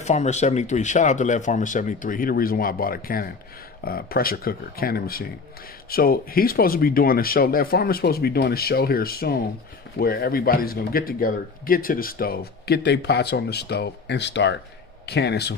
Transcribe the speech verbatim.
Farmer seventy-three. Shout out to Lead Farmer seventy-three. He the reason why I bought a Canon uh, pressure cooker, Canon machine. So he's supposed to be doing a show. Lead Farmer's supposed to be doing a show here soon where everybody's going to get together, get to the stove, get their pots on the stove, and start canning some